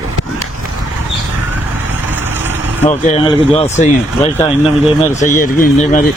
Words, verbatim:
Okay, எங்களுக்கு துவா செய்யுங்க. ரைட்டாக இன்னும் இதே மாதிரி செய்ய இருக்கு. இதே மாதிரி